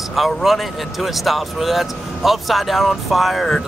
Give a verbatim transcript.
I'll run it until it stops, whether that's upside down on fire or